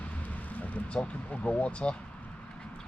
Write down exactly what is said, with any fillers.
Jak całkiem ogołoca.